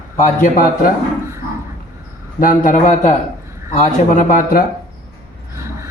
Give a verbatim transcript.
పాద్య పాత్ర, దాని తర్వాత ఆచమన పాత్ర,